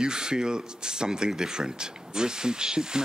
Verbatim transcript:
You feel something different. With some cheap